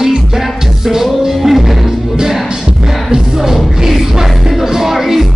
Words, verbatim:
East, back to soul. Back, back to soul. East, west in the bar, east.